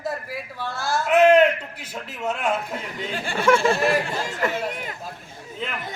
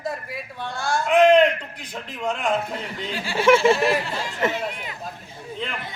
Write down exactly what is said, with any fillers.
અંદર પેટ વાળા એ ટુકી સડી વાળા હાથે બે એ કાઈ સાલા છે બાકી એમ